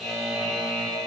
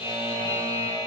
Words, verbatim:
(no speech)